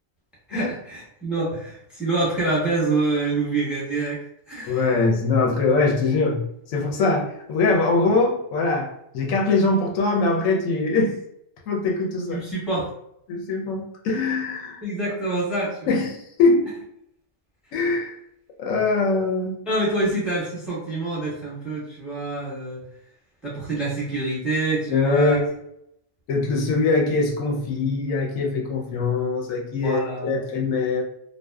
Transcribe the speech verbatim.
Sinon, sinon après la baise, euh, elle oublierait direct. Ouais, sinon après, ouais, je te jure. C'est pour ça. Vrai, en gros, voilà. J'écarte les gens pour toi, mais après, tu. Faut que t'écoutes tout Tu me ça. supportes. Je sais pas. Exactement ça, tu vois. Euh, Non, mais toi aussi, tu as ce sentiment d'être un peu, tu vois, euh, d'apporter de la sécurité, tu vois. euh, D'être le celui à qui elle se confie, à qui elle fait confiance, à qui elle peut Voilà. être elle-même.